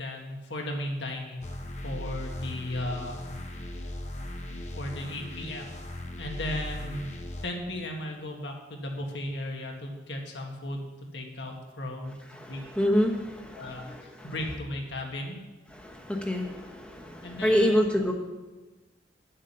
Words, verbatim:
Then for the main dining for the uh, for the eight p m And then ten p m I'll go back to the buffet area to get some food to take out from Mm-hmm. uh, bring to my cabin. Okay. And Are you able then to go?